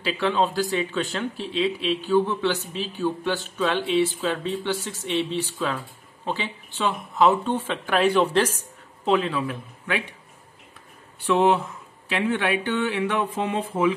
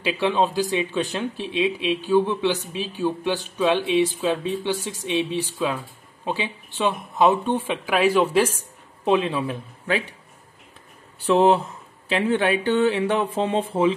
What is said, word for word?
Taken of this eight question कि eight A cube plus B cube plus twelve A square B plus six A B square. Okay, so how to factorize of this polynomial, right? So can we write uh, in the form of whole